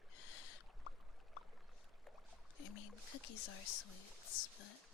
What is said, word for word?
I mean, cookies are sweets, but